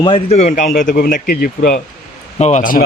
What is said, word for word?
ঘুমাই দিতে গেবেন কাউন্টারতে গেবেন এক কেজি পুরো ও আচ্ছা